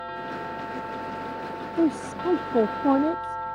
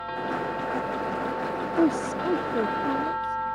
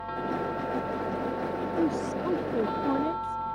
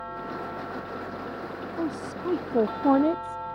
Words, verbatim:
Those spiteful hornets!